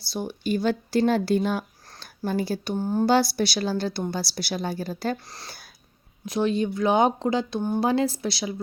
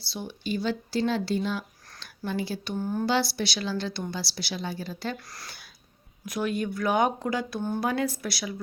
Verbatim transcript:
So ಇವತ್ತಿನ ದಿನ ನನಗೆ ತುಂಬ ಸ್ಪೆಷಲ್ ಅಂದರೆ ತುಂಬ ಸ್ಪೆಷಲ್ ಆಗಿರುತ್ತೆ. ಸೊ ಈ ವ್ಲಾಗ್ ಕೂಡ ತುಂಬಾ ಸ್ಪೆಷಲ್